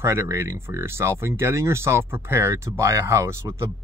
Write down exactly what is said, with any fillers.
credit rating for yourself and getting yourself prepared to buy a house with the